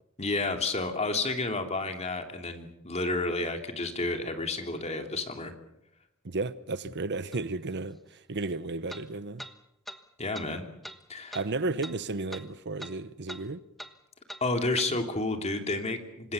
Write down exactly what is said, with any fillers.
Yeah, so I was thinking about buying that and then literally I could just do it every single day of the summer. Yeah, that's a great idea. You're gonna you're gonna get way better doing that. Yeah, man. I've never hit the simulator before. Is it is it weird? Oh, they're so cool, dude. They make they